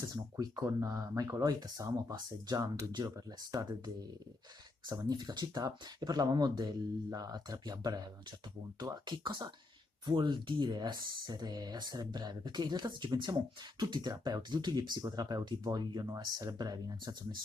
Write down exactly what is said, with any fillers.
Sono qui con Michael Hoyt, stavamo passeggiando in giro per le strade di questa magnifica città e parlavamo della terapia breve a un certo punto. Ma che cosa vuol dire essere, essere breve? Perché in realtà, se ci pensiamo, tutti i terapeuti, tutti gli psicoterapeuti vogliono essere brevi, nel senso nessuno